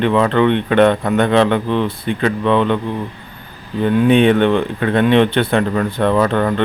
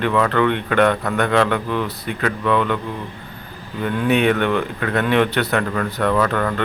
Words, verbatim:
water ఇక్కడ కందకాలకు secret బావులకు ఇవన్నీ ఇక్కడికి అన్నీ వచ్చేస్తాయంట ఫ్రెండ్స్ ఆ వాటర్ అండర్